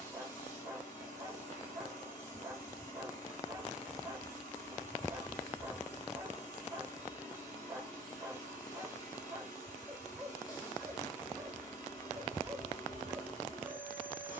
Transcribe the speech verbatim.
(no speech)